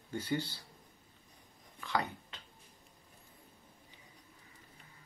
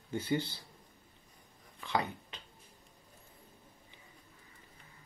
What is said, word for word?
This is height.